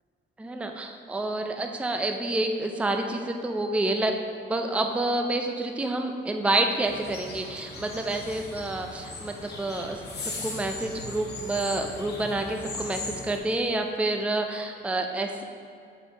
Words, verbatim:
है ना? और अच्छा अभी एक सारी चीज़ें तो हो गई है लगभग अब मैं सोच रही थी हम इनवाइट कैसे करेंगे? मतलब ऐसे ब मतलब स सबको मैसेज ग्रुप ब ग्रुप बना के सबको मैसेज कर दें या फिर अ, ऐसे